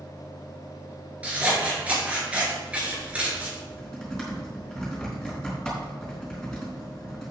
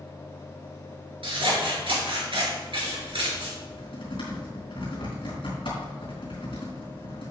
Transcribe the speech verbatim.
(no speech)